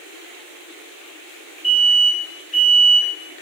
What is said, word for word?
(no speech)